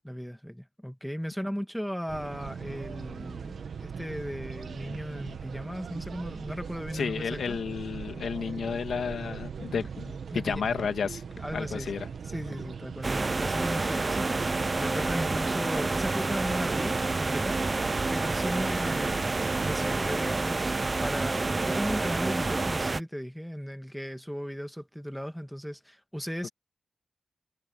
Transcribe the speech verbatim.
La vida es bella. Ok, me suena mucho a el este de niño en pijamas, no sé cómo, no recuerdo bien el Sí, nombre el, exacto. el, el niño de la de De pijama de pijama, rayas, algo algo así. así era. Sí, sí, sí, tal cual. Me, me suena mucho eso. Recuerda incluso, esa película no la vi completa, pero sí me, me sirvió, digamos, para... Yo tengo un canal de YouTube, no sé si te dije, en el que subo videos subtitulados, entonces usé